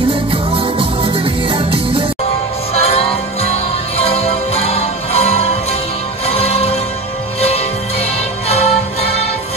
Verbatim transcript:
(no speech)